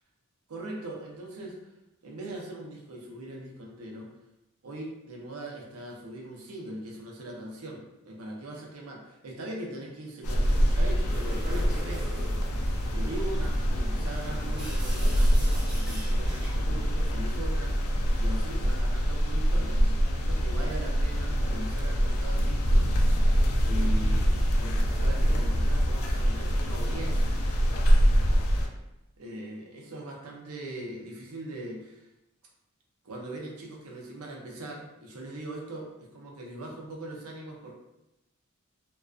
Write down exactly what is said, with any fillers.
Correcto, entonces, en vez de hacer un disco y subir el disco entero, hoy de moda está subir un single, que es una sola canción. ¿Para qué vas a quemar? Está bien que tenés quince canciones, está bien, pero después lo que ves, subir una, empezar a ganar un disco, y así vas a ganar un disco, que vale la pena comenzar a contar discos, y bueno, para que no una audiencia. Eh, eso es bastante difícil de... Cuando vienen chicos que recién van a empezar, y yo les digo esto, es como que les baja un poco los ánimos por,